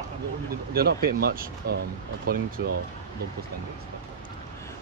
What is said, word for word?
They're not paid much um, according to our local standards.